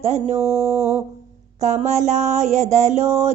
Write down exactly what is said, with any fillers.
तनो कमलायदलो